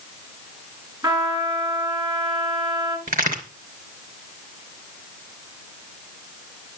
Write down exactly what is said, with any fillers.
(no speech)